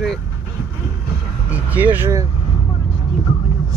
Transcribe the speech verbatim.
И те же